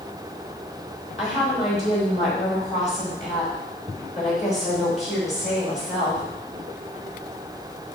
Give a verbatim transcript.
I have an idea you might run across an ad, but I guess I don't care to say myself.